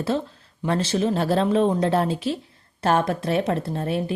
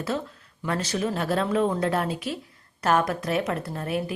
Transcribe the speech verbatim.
తో మనుషులు నగరంలో ఉండడానికి తాపత్రయపడుతున్నారు. ఏంటి